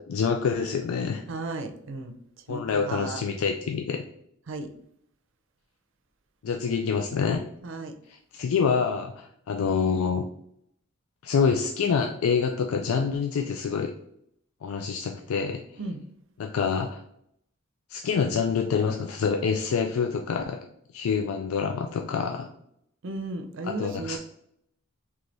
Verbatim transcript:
字幕ですよね。はい。うん。字本来を楽し幕は、みたいっていう意味で。はい。じゃあ次行きますね。はい。次は、あのーすごい好きな映画とかジャンルについてすごいお話ししたくて、うん。なんか、好きなジャンルってありますか？例えば エスエフ とか、ヒューマンドラマとか、うん。ありあとはなんかますね。